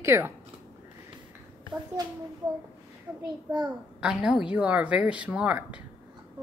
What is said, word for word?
Girl. I know, you are very smart.